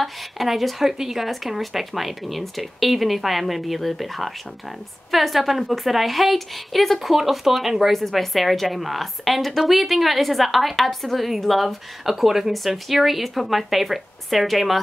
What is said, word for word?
and I just hope that you guys can respect my opinions too, even if I am going to be a little bit harsh sometimes. First up on the books that I hate, it is A Court of Thorn and Roses by Sarah J Maas. And the weird thing about this is that I absolutely love A Court of Mist and Fury. It is probably my favourite Sarah J Maas